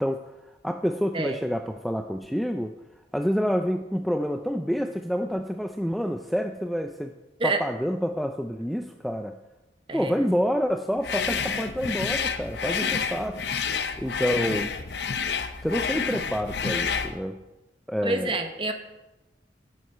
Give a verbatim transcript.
Então, a pessoa que é. vai chegar para falar contigo, às vezes ela vem com um problema tão besta que dá vontade de você falar assim, mano, sério que você vai você tá é. pagando para falar sobre isso, cara? Pô, é. vai embora, só fecha essa porta e vai embora, cara. Faz o que você faz. Então, você não tem preparo para isso, né? É... Pois é, eu...